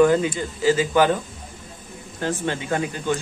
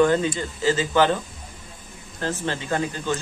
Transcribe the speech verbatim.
तो है नीचे ये देख पा रहे हो फ्रेंड्स, मैं दिखाने की कोशिश